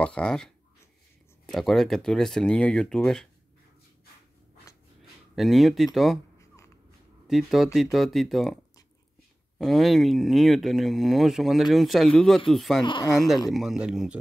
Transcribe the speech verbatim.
bajar. Acuérdate que tú eres el niño youtuber. El niño Tito. Tito, Tito, Tito. Ay, mi niño tan hermoso. Mándale un saludo a tus fans. Ándale, mándale un saludo.